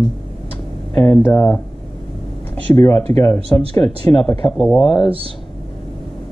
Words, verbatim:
and uh, should be right to go. So I'm just going to tin up a couple of wires.